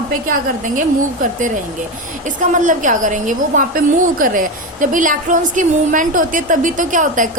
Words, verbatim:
पे क्या कर देंगे, मूव करते रहेंगे। इसका मतलब क्या करेंगे, वो वहां पे मूव कर रहे हैं। जब इलेक्ट्रॉन्स की मूवमेंट होती है तभी तो क्या होता है,